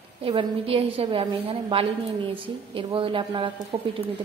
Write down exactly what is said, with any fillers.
এবার মিডিয়া হিসেবে আমি এখানে বালি নিয়ে নিয়েছি, এর বদলে আপনারা কোকোপিটও নিতে